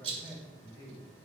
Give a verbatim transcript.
Percent.